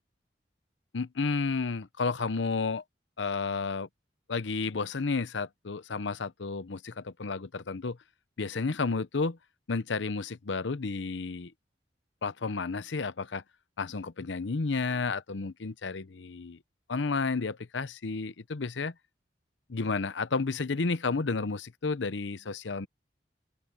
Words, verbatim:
Mhm, kalau kamu, eee, lagi bosen nih satu sama satu musik ataupun lagu tertentu, biasanya kamu itu mencari musik baru di platform mana sih? Apakah langsung ke penyanyinya atau mungkin cari di online, di aplikasi, itu biasanya gimana? Atau bisa jadi nih kamu denger musik tuh dari sosial